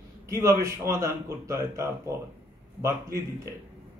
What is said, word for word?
কিভাবে সমাধান করতে হয় তারপর বাতলি দিতে